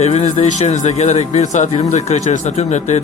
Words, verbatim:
Evinizde, iş yerinizde gelerek bir saat yirmi dakika içerisinde tüm netleri